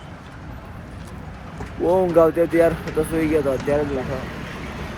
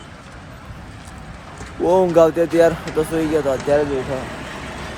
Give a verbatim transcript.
બહુ ઊંઘ આવતી હતી યાર, તો સુઈ ગયો હતો, અત્યારે બેઠો.